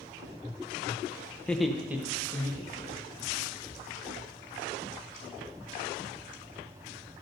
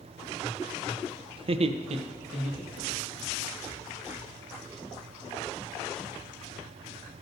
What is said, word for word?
(no speech)